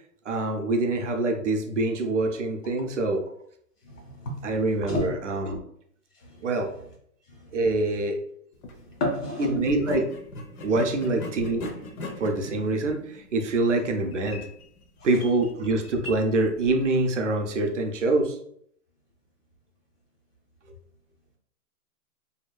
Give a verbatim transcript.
Um, we didn't have like this binge watching thing, so I remember. Um, well, uh, it made like watching like T V for the same reason. It feel like an event. People used to plan their evenings around certain shows.